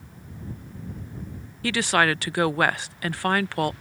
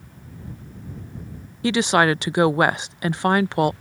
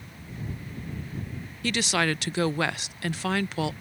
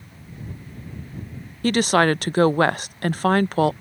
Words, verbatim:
He decided to go west and find Paul